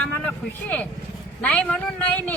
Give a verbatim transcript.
आम्हाला खुशी आहे, नाही म्हणून नाही नाही